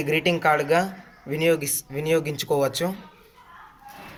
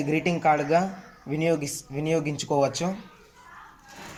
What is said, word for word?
Greeting కార్డుగా వినియోగి వినియోగించుకోవచ్చు.